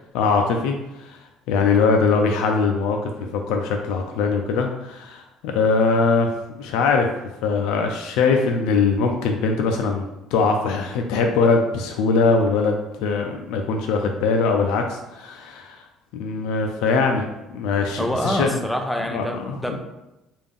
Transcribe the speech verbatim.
عاطفي. يعني الولد اللي هو بيحلل المواقف، بيفكر بشكل عقلاني وكده. أه مش عارف. فشايف ان ال- ممكن بنت مثلا تقع في تحب ولد بسهولة، والولد آه، ما يكونش واخد باله او العكس. م، فيعني مش هو بس اه شايف. الصراحة يعني ده آه، ده